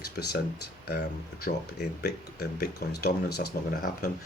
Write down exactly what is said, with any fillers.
six percent um, drop in, Bit in Bitcoin's dominance. That's not going to happen.